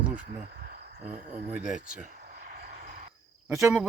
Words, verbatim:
слушно обійдеться. На цьому